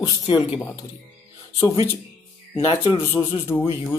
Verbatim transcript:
उस फ्यूल की बात हो रही है। सो विच natural resources do we use